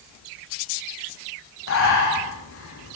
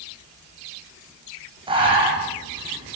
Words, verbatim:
(no speech)